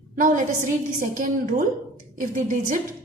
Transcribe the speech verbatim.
Now let us read the second rule. If the digit